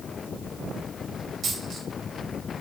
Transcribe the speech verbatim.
(no speech)